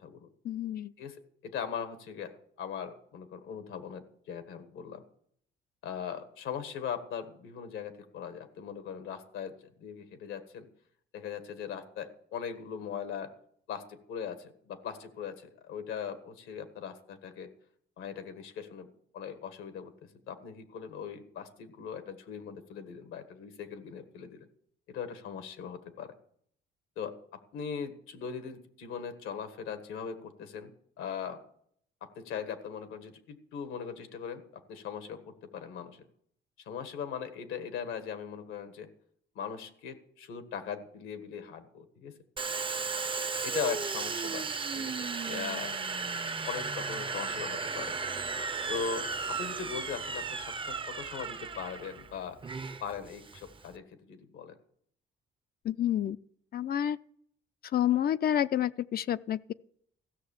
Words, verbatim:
কথাগুলো। হুম। ঠিক আছে? এটা আমার হচ্ছে গিয়ে আমার মনে করেন অনুধাবনের জায়গা থেকে আমি বললাম। আ সমাজসেবা আপনার বিভিন্ন জায়গা থেকে করা যায়। আপনি মনে করেন রাস্তায় যে দিয়ে হেঁটে যাচ্ছেন, দেখা যাচ্ছে যে রাস্তায় অনেকগুলো ময়লা প্লাস্টিক পড়ে আছে বা প্লাস্টিক পড়ে আছে। ওইটা হচ্ছে আপনার রাস্তাটাকে পানিটাকে নিষ্কাশনে অনেক অসুবিধা করতেছে। তো আপনি কি করলেন ওই প্লাস্টিক গুলো একটা ঝুড়ির মধ্যে ফেলে দিলেন বা একটা রিসাইকেল বিনে ফেলে দিলেন। এটাও একটা সমাজসেবা হতে পারে। তো আপনি চ দৈনন্দিন জীবনে চলাফেরা যেভাবে করতেছেন, আ আপনি চাইলে আপনি মনে করেন যে একটু মনে করার চেষ্টা করেন, আপনি সমাজসেবা করতে পারেন মানুষের। সমাজসেবা মানে এটা এটা না যে আমি মনে করেন যে মানুষকে শুধু টাকা বিলিয়ে, বিলিয়ে হাঁটবো। ঠিক আছে? এটাও একটা সমাজসেবা। ঠিক আছে? ইয়া অনেক রকমের সমাজসেবা হতে পারে। তো আপনি যদি বলতেন আসলে আপনি সপ্তাহে কত সময় দিতে পারবেন বা পারেন এইসব কাজের ক্ষেত্রে যদি বলেন? হুম, আমার সময় দেওয়ার আগে আমি একটা বিষয় আপনাকে